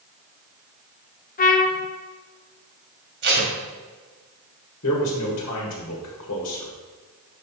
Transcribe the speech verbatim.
There was no time to look closer.